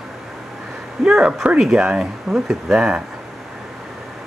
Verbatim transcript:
You're a pretty guy. Look at that.